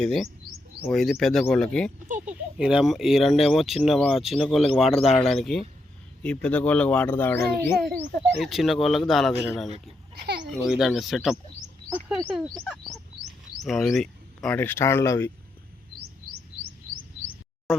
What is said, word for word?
ఇది ఇది పెద్ద కోళ్ళకి, ఈ ఈ రెండేమో చిన్న చిన్న కోళ్ళకి వాటర్ తాగడానికి, ఈ పెద్ద కోళ్ళకి వాటర్ తాగడానికి, ఈ చిన్న కోళ్ళకి దానా తినడానికి. ఇదండి సెటప్. ఇది వాటికి స్టాండ్లు అవి.